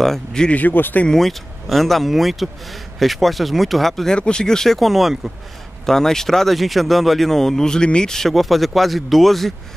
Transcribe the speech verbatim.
Tá? Dirigi, gostei muito, anda muito, respostas muito rápidas, ainda conseguiu ser econômico. Tá? Na estrada a gente andando ali no, nos limites, chegou a fazer quase doze.